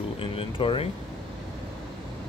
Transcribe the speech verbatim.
inventory.